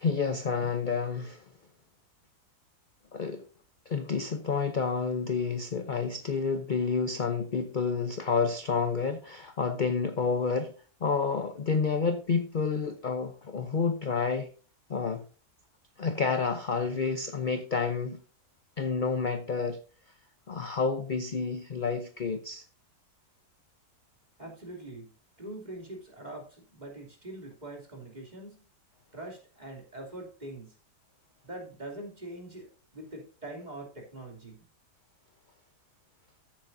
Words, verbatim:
Yes, and um, uh, despite all this, I still believe some people are stronger uh, than over. Uh, than ever people uh, who try uh, Kara always make time, and no matter how busy life gets. Absolutely. True friendships adapts, but it still requires communications, trust, and effort things that doesn't change with the time or technology.